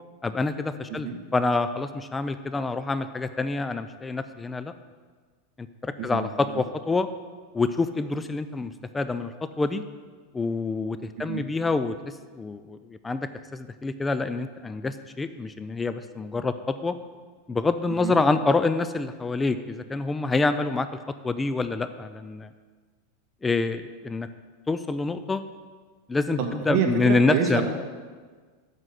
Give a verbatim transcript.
أبقى أنا كده فشلت، إمم، فأنا خلاص مش هاعمل كده، أنا هاروح أعمل حاجة تانية، أنا مش لاقي نفسي هنا، لأ، أنت تركّز على إمم، خطوة، إمم، خطوة، وتشوف إيه الدروس اللي أنت مستفادة من الخطوة دي، وتهتم إمم، بيها وتحس و ويبقى عندك إحساس داخلي كده لأ، إن أنت أنجزت شيء، مش إن هي بس مجرد خطوة، بغض النظر عن إمم، آراء الناس اللي حواليك، إذا كانوا هم هيعملوا معاك الخطوة دي والّا لأ، لأن آآ إنّك توصل لنقطة لازم طب تبدأ طبيعي، من فكرة النفس كويسة.